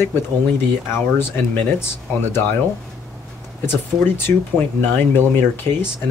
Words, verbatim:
with only the hours and minutes on the dial. It's a forty-two point nine millimeter case and